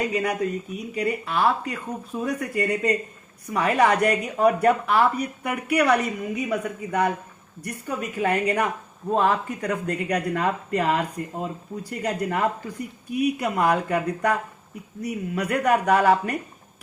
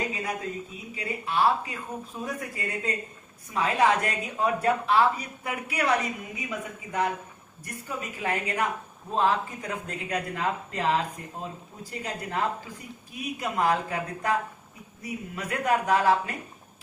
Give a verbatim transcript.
ना तो यकीन करें आपके खूबसूरत से चेहरे पे स्माइल आ जाएगी। और जब आप ये तड़के वाली मूंगी मसर की दाल जिसको भी खिलाएंगे ना, वो आपकी तरफ देखेगा जनाब प्यार से और पूछेगा जनाब तुसी की कमाल कर दिता, इतनी मज़ेदार दाल आपने